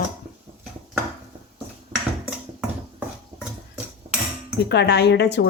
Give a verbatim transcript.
ഈ കടായിയുടെ ചൂട്